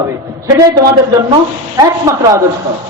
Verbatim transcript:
সেটাই তোমাদের জন্য একমাত্র আদর্শ।